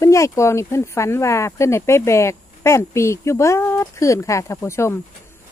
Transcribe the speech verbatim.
คุณยายกองนี่เพิ่นฝันว่าเพิ่นได้ไปแบกแป้นปีกอยู่เบิดคืนค่ะท่านผู้ชม